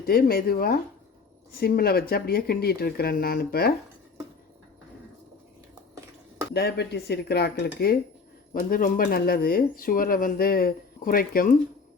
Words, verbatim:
மெதுவாக சிம்மில் வச்சு அப்படியே கிண்டிகிட்டு இருக்கிறேன். நான் இப்போ டயபெட்டிஸ் இருக்கிற ஆட்களுக்கு வந்து ரொம்ப நல்லது, சுகரை வந்து குறைக்கும்.